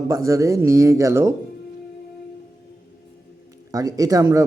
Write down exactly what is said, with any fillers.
বাজারে নিয়ে গেল। আগে এটা আমরা